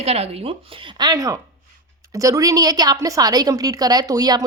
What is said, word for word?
लेकर आ गई हूँ। एंड हाँ, ज़रूरी नहीं है कि आपने सारा ही कंप्लीट करा है तो ही आप